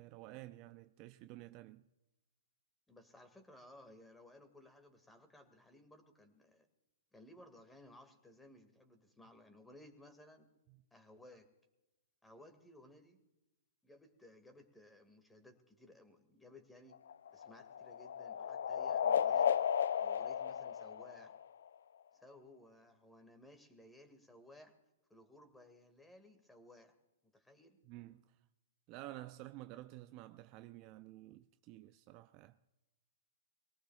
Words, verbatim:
روقان يعني تعيش في دنيا تانية. بس على فكره اه هي روقان وكل حاجه، بس على فكره عبد الحليم برضو كان كان ليه برضو اغاني، ما اعرفش انت ازاي مش بتحب تسمع له. يعني اغنيه مثلا اهواك، اهواك دي الاغنيه دي جابت جابت مشاهدات كتير، جابت يعني تسميعات كتيره جدا، حتى هي مليانه. او اغنيه مثلا سواح، سواح وانا ماشي ليالي سواح، في الغربه يا لالي سواح، متخيل؟ مم. لا انا الصراحه ما جربتش اسمع عبد الحليم يعني كتير الصراحه يعني.